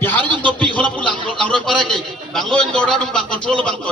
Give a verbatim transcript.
Bihari jum topi khola pulang, lang roi parake, banglo in doda dum bang control bang